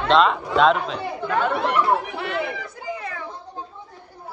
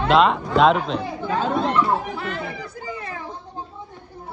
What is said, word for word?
दहा दहा रुपये